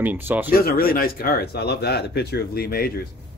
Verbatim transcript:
I mean, saucer. He has a really nice card, so I love that. The picture of Lee Majors.